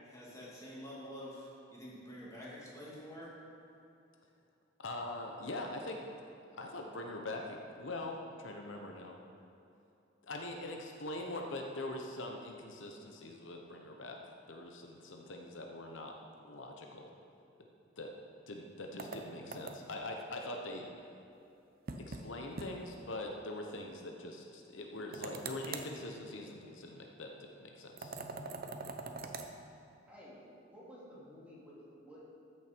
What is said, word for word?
has that same level of, you think Bring Her Back explains more? Uh, yeah, I think, I thought Bring Her Back, well, I'm trying to remember now. I mean, it explained more, but there were some inconsistencies with Bring Her Back. There were some, some things that were not logical, that, that didn't, that just didn't make sense. I, I, I thought they explained things, but there were things that just, it was like, there were inconsistencies and things that, make, that didn't make sense.